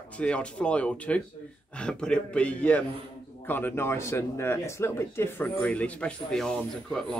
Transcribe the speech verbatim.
to the odd fly or two, uh, but it'll be um, kind of nice, and uh, it's a little bit different really, especially the arms are quite like